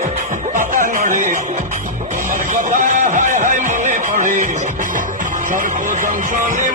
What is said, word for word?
পাতা নড়ে তোমার কথা হায় হায় মনে পড়ে সর্ব জংশনে